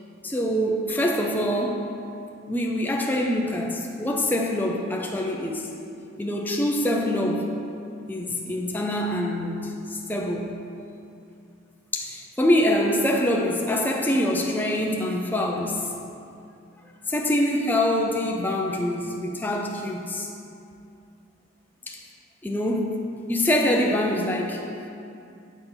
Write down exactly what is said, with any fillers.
So first of all, we, we actually look at what self-love actually is. You know, true self-love is internal and stable. For me, um, self-love is accepting your strengths and faults, setting healthy boundaries without guilt. You know, you set healthy boundaries like